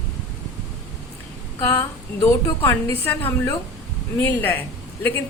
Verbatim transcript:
का दो ठो कंडीशन हम लोग मिल रहा है, लेकिन